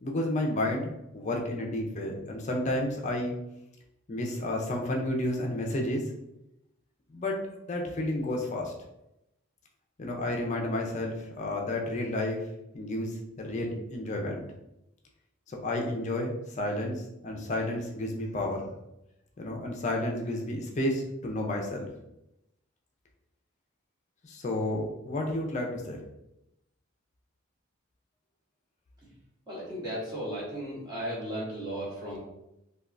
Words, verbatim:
because my mind work in a deep way, and sometimes I miss uh, some fun videos and messages, but that feeling goes fast. You know, I remind myself uh, that real life gives real enjoyment. So I enjoy silence, and silence gives me power. You know, and silence gives me space to know myself. So what you would like to say? Well, I think that's all. I think I have learned a lot from